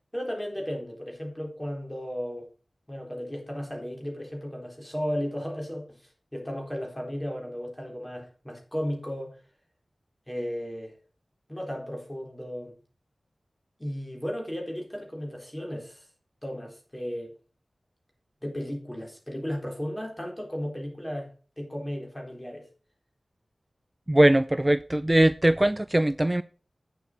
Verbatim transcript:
Pero también depende, por ejemplo, cuando, bueno, cuando el día está más alegre, por ejemplo, cuando hace sol y todo eso, y estamos con la familia, bueno, me gusta algo más, más cómico, eh, no tan profundo. Y bueno, quería pedirte recomendaciones, Tomás, de, de películas, películas profundas, tanto como películas de comedia familiares. Bueno, perfecto. De- te cuento que a mí también